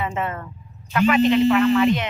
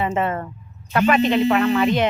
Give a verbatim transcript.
அந்த சப்பாத்தி களி பழம் மாதிரியே